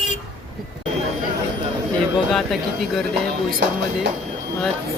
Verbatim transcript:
हे बघा आता किती गर्दी आहे बोईसरमध्ये. मला